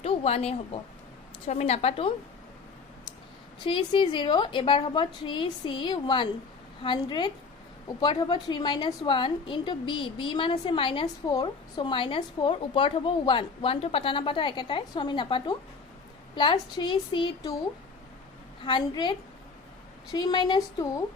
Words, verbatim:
two ওৱানে হ'ব so আমি নাপাতো থ্ৰী চি জিৰ' এবাৰ হ'ব থ্ৰী চি ওৱান হাণ্ড্ৰেড ওপৰত হ'ব three minus one into B B মান আছে minus four so minus four ওপৰত হ'ব ওৱান ওৱানটো পাতা নাপাতা একেটাই সো আমি নাপাতো plus three C two hundred three minus two